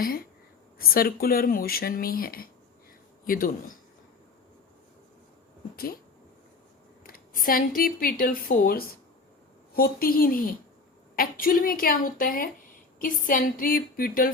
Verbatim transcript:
है, circular motion में है ये दोनों। ओके, सेंट्रीपिटल फोर्स होती ही नहीं। एक्चुअल में क्या होता है कि सेंट्रीपिटल